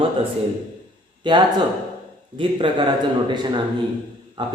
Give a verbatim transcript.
मत असेल त्याच गीत प्रकाराचं नोटेशन आम्ही